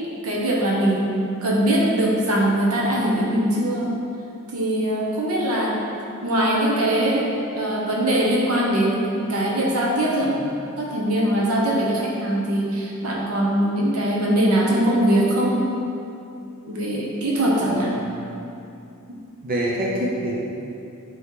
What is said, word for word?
cái việc là mình cần biết được rằng người ta đã hiểu ý mình chưa. Thì, ờ, không biết là ngoài những cái, ờ, vấn đề liên quan đến cái việc giao tiếp giữa các thành viên hoặc là giao tiếp với các khách hàng thì bạn còn những cái vấn đề nào trong công việc không? Về kỹ thuật chẳng hạn. Về thách thức thì